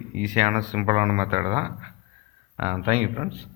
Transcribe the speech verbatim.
ஈஸியான சிம்பிளான மெத்தட் தான். Thank you friends.